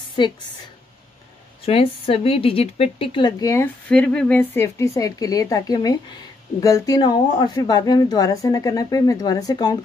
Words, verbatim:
Six. Friends सभी digit पे टिक लग गए हैं, फिर भी मैं सेफ्टी साइड के लिए, ताकि हमें गलती ना हो और फिर बाद में हमें दोबारा से ना करना पे, मैं दोबारा से काउंट